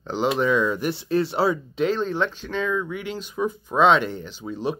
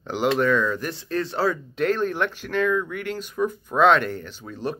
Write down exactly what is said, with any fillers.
Hello there, this is our daily lectionary readings for Friday as we look